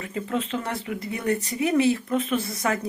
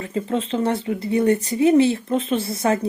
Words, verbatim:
Просто в нас тут дві лицеві, ми їх просто за задні